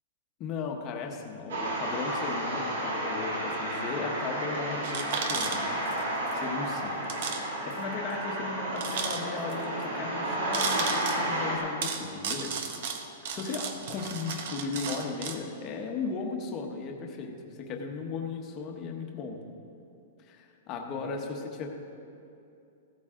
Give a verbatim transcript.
Não, cara, é assim, ó, o padrão de cerimônia, o padrão ouro, por assim dizer, é a tal da homogeneidade, seria um ciclo. É que, na verdade, você não está falando uma hora que você cai no chão, se você conseguir tipo, dormir uma hora e meia, é um gomo de sono e é perfeito. Você quer dormir um gominho de sono e é muito bom. Agora, se você tiver